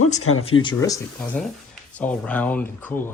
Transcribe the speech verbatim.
Looks kind of futuristic, doesn't it? It's all round and cool.